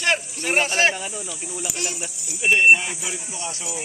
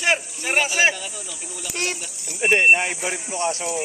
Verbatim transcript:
Sir, sir, sir. Kinulang ka lang na. Hindi, naiba rin po kaso